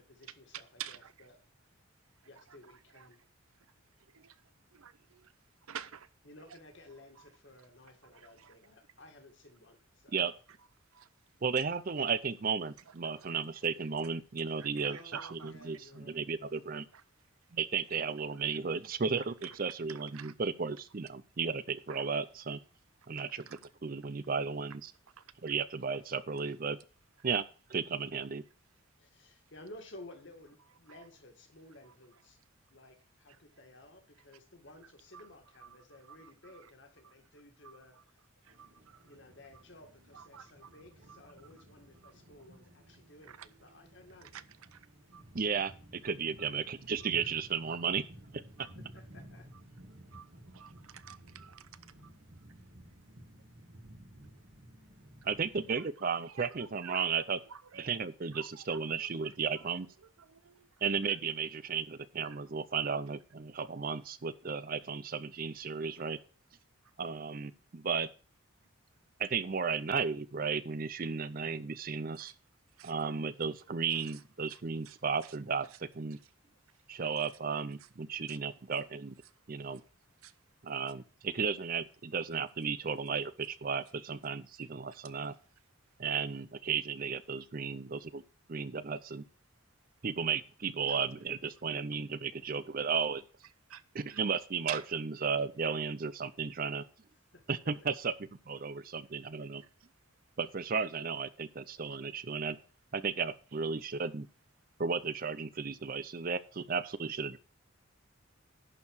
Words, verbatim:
position yourself, I guess, but you have to do what you can. You're not going to get a lens for an iPhone, I don't think. I haven't seen one. So. Yeah. Well, they have the one, I think, Moment, if I'm not mistaken, Moment, you know, the uh, accessory lenses, and there may be another brand. I think they have little mini hoods for their accessory lenses, but of course, you know, you got to pay for all that, so I'm not sure if it's included when you buy the lens, or you have to buy it separately, but yeah, could come in handy. Yeah, I'm not sure what little lens hoods, small lens hoods, like how good they are, because the ones for cinema cameras, they're really big, and I think they do do a, you know, their job because they're so big, so I've always wondered if the small ones actually do anything, but I don't know. Yeah, it could be a gimmick, just to get you to spend more money. I think the bigger problem, correct me if I'm wrong, I thought, I think I've heard this is still an issue with the iPhones. And there may be a major change with the cameras. We'll find out in a, in a couple months with the iPhone seventeen series, right? Um, but I think more at night, right? When you're shooting at night, you've seen this um, with those green, those green spots or dots that can show up um, when shooting at the dark end. You know, um, it doesn't have, it doesn't have to be total night or pitch black, but sometimes it's even less than that. And occasionally they get those green, those little green dots, and people make people um, at this point. I mean, to make a joke of it. Oh, it's, it must be Martians, uh, aliens, or something trying to mess up your photo or something. I don't know. But for as far as I know, I think that's still an issue, and I, I think Apple really should, for what they're charging for these devices, they absolutely should